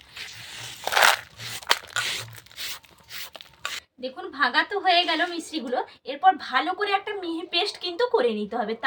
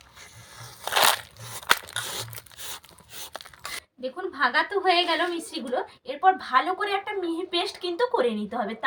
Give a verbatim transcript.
দেখুন ভাগা তো হয়ে গেল মিষ্টিগুলো, এরপর ভালো করে একটা মিহি পেস্ট কিন্তু করে নিতে হবে।